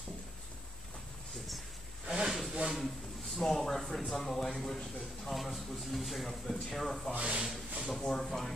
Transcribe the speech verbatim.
Yes. I have just one small reference on the language that Thomas was using of the terrifying, of the horrifying